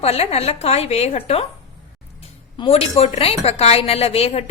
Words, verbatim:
பல்ல நல்லா காய் வேகட்டும். மூடி போட்டுறேன். இப்ப காய் நல்லா வேகட்டும்.